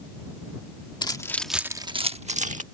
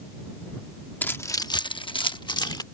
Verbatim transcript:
(no speech)